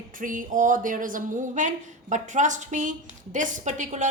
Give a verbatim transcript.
tree or there is a movement, but trust me, this particular